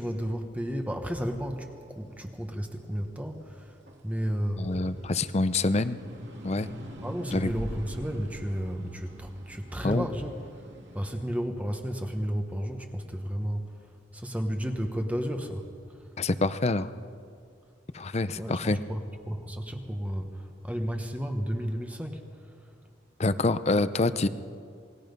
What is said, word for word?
Tu vas devoir payer. Bah, après, ça dépend. Tu, tu comptes rester combien de temps? Mais. Euh... Euh, pratiquement une semaine. Ouais. Ah non, sept mille euros pour une semaine, mais tu es, mais tu es, tu es très ah large. Hein. Bah, sept mille euros par la semaine, ça fait mille euros par jour. Je pense que t'es vraiment. Ça, c'est un budget de Côte d'Azur, ça. Ah, c'est parfait alors. C'est parfait, c'est ouais, parfait. Tu pourras, tu pourras en sortir pour. Euh, allez, maximum deux mille, deux mille cinq. D'accord. Euh, toi, tu